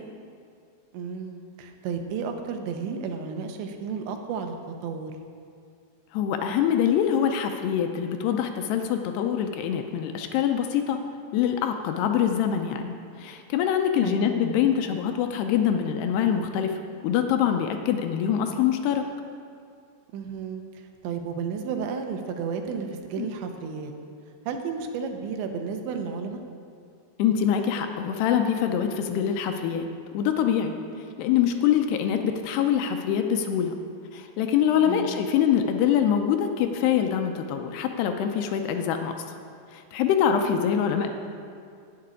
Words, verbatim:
إمم. طيب إيه أكتر دليل العلماء شايفينه الأقوى على التطور؟ هو أهم دليل هو الحفريات اللي بتوضح تسلسل تطور الكائنات من الأشكال البسيطة للأعقد عبر الزمن يعني. كمان عندك الجينات أيوه. بتبين تشابهات واضحة جدا بين الأنواع المختلفة، وده طبعا بيأكد إن ليهم أصل مشترك. اهم. طيب وبالنسبة بقى للفجوات اللي في سجل الحفريات، هل دي مشكلة كبيرة بالنسبة للعلماء؟ انتي معاكي حق، هو فعلا في فجوات في سجل الحفريات وده طبيعي، لأن مش كل الكائنات بتتحول لحفريات بسهولة. لكن العلماء إمم. شايفين إن الأدلة الموجودة كفاية لدعم التطور حتى لو كان في شوية أجزاء ناقصة. تحبي تعرفي إزاي العلماء